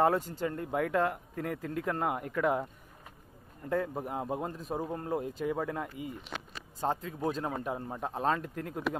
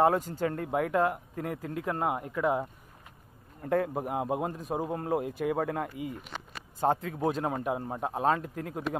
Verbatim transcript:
ఆలోచించండి. బయట తినే తిండి కన్నా ఇక్కడ అంటే భగవంతుని స్వరూపంలో చేయబడిన ఈ సాత్విక భోజనం అంటారనమాట. అలాంటి తిని కొద్దిగా